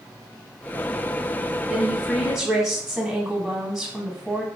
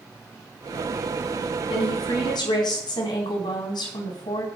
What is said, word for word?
Then he freed his wrists and ankle bones from the four